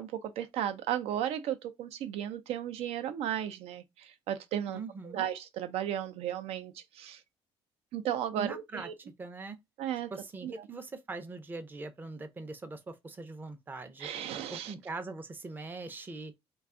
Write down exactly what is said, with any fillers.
um pouco apertado. Agora que eu tô conseguindo ter um dinheiro a mais, né, eu tô terminando a Uhum. faculdade, tô trabalhando realmente. Então E agora na eu tenho prática, né, é, tipo tá assim, que que você faz no dia a dia pra não depender só da sua força de vontade? Ou em casa você se mexe?